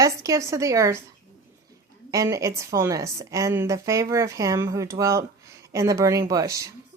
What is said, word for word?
Best gifts of the earth and its fullness, and the favor of him who dwelt in the burning bush.